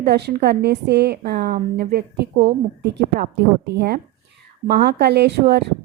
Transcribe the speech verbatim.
दर्शन करने से व्यक्ति को मुक्ति की प्राप्ति होती है। महाकालेश्वर